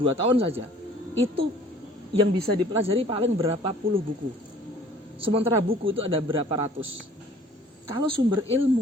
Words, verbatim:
dua tahun saja, itu yang bisa dipelajari paling berapa puluh buku. Sementara buku itu ada berapa ratus. Kalau sumber ilmu